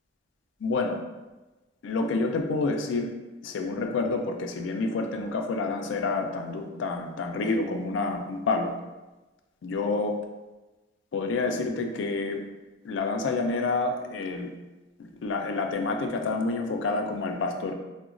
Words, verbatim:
Bueno, lo que yo te puedo decir, según recuerdo, porque si bien mi fuerte nunca fue la danza, era tan, du- tan, tan rígido como una, un palo, yo podría decirte que la danza llanera, eh, la, la temática estaba muy enfocada como al pastoreo